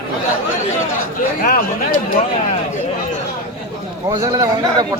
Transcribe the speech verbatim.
முன்னாடி போங்க